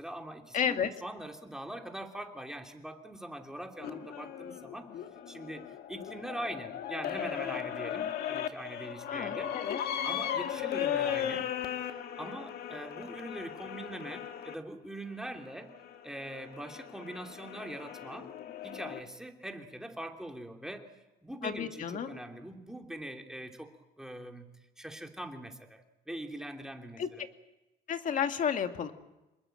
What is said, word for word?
ama ikisinin Evet. puan arasında dağlar kadar fark var. Yani şimdi baktığımız zaman, coğrafya anlamında baktığımız zaman şimdi iklimler aynı. Yani hemen hemen aynı diyelim. Tabii ki aynı değil hiçbir Hımm, yerde. evet. Ama yetişen ürünler aynı. Ama, eee, bu ürünleri kombinleme ya da bu ürünlerle, eee, başka kombinasyonlar yaratma hikâyesi her ülkede farklı oluyor ve bu benim Tabii için çok canım. önemli. Bu bu beni, eee, çok, ımm, şaşırtan bir mesele ve ilgilendiren bir mesele. Peki, mesela şöyle yapalım.